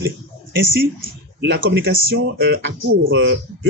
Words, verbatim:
Ainsi, la communication euh, a pour euh,